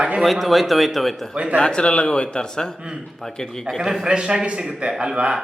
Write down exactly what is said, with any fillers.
ಹೋಯ್ತು ಹೋಯ್ತು ಹೋಯ್ತು ಹೋಯ್ತು ನ್ಯಾಚುರಲ್ ಆಗಿ ಹೋಯ್ತಾರ ಸರ್ ಪಾಕೆಟ್ ಗೆ ಫ್ರೆಶ್ ಆಗಿ ಸಿಗುತ್ತೆ ಅಲ್ವಾ.